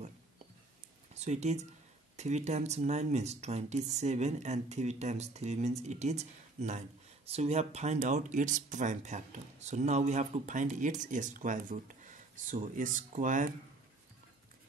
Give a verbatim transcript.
So it is three times nine means twenty-seven, and three times three means it is nine. So we have find out its prime factor. So now we have to find its square root. So a square